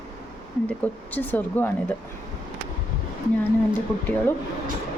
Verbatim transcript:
എൻ്റെ കൊച്ചു സ്വർഗ്ഗമാണിത്. ഞാനും എൻ്റെ കുട്ടികളും